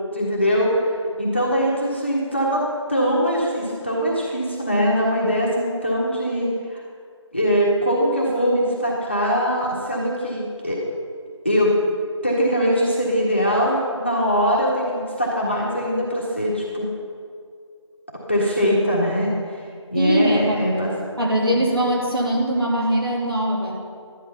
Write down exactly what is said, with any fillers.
entendeu? Então daí tudo se torna tão mais difícil, tão mais difícil, né? Dar uma ideia assim tão de eh, como que eu vou me destacar, sendo que eh, eu tecnicamente seria ideal, na hora eu tenho que me destacar mais ainda para ser, tipo, perfeita, né? E Sim, é, é, é bas- cada dia eles vão adicionando uma barreira nova.